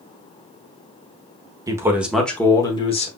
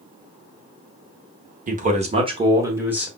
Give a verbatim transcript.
He put as much gold into his